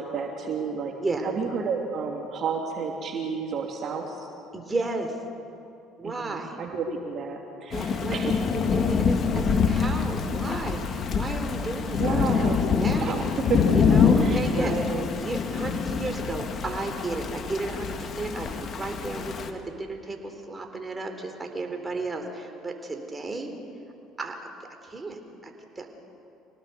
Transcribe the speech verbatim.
that too. Like, Yeah. have you heard of um, hog's head cheese or souse? Yes. Mhm. Why? I grew up eating that. But it it it it is as a cow, why? Why are we doing this to ourselves Yeah. now? You know? Okay, yes, Yeah. ye hundreds of years ago, I get it. I get it one hundred percent. I'm right there with you at the dinner table, slopping it up just like everybody else. But today, I I I can't. I c that